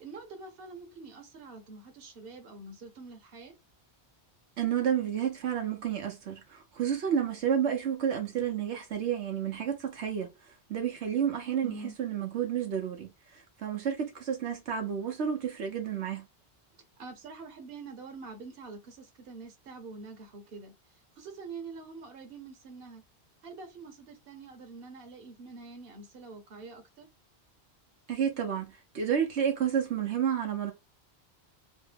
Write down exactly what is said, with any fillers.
النوع ده بقى فعلا ممكن يأثر على طموحات الشباب أو نظرتهم للحياة؟ النوع ده من الفيديوهات فعلًا ممكن يأثّر، خصوصًا لمّا الشباب بقى يشوفوا كده أمثلة لنجاح سريع يعني من حاجات سطحية، ده بيخلّيهم أحيانًا مم. يحسّوا إن المجهود مش ضروري، فمشاركة قصص ناس تعبوا ووصلوا بتفرق جدًا معاهم. أنا بصراحة بحب يعني أدور مع بنتي على قصص كده ناس تعبوا ونجحوا كده، خصوصا يعني لو هم قريبين من سنها. هل بقى في مصادر تانية أقدر إن أنا ألاقي منها يعني أمثلة واقعية أكتر؟ أكيد طبعًا، تقدري تلاقي قصص ملهمة على